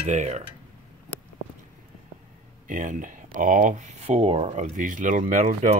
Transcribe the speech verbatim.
there. And all four of these little metal domes